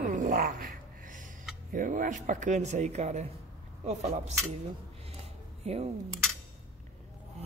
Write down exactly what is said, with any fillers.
lá. Eu acho bacana isso aí, cara. Vou falar pra você, viu? Eu...